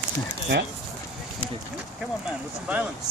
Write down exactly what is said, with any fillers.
Yeah? Come on, man, with some violence.